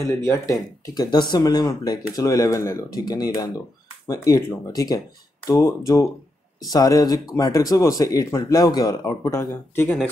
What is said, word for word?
ले लिया टेन, ठीक है, दस से मैंने मल्टीप्लाई किया, चलो इलेवन ले लो, ठीक है, नहीं रहने दो, मैं एट लूँगा, ठीक है। तो जो सारे जो मैट्रिक्स होगा उससे एट मल्टीप्लाई हो गया और आउटपुट आ गया, ठीक है। नेक्स्ट